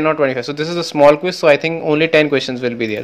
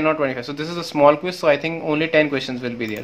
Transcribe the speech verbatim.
not twenty-five. So this is a small quiz, so I think only ten questions will be there.